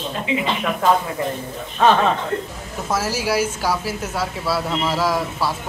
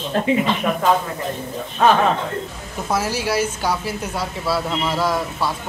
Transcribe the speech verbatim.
सब साथ में करेंगे। हाँ हाँ। तो फाइनली गाइस काफ़ी इंतज़ार के बाद हमारा पासपोर्ट